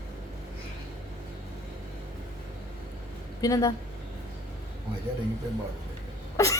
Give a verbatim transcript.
പിന്നെന്താ?